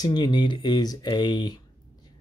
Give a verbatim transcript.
thing you need is a